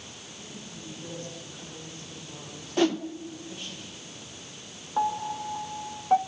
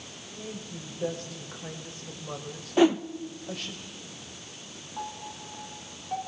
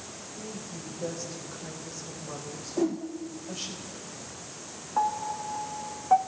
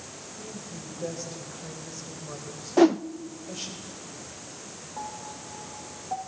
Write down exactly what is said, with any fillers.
May He, best and kindest of mothers, usher